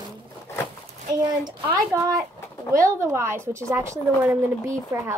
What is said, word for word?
And I got Will the Wise, which is actually the one I'm going to be for Halloween.